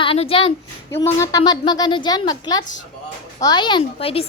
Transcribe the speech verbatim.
ano dyan, yung mga tamad mag ano dyan, mag clutch. O ayan, pwede